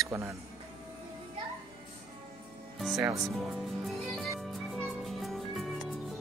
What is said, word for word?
konan sel semua.